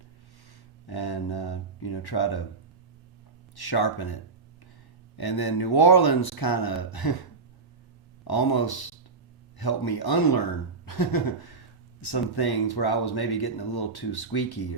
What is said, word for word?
and uh, you know, try to sharpen it. And then New Orleans kind of almost helped me unlearn some things where I was maybe getting a little too squeaky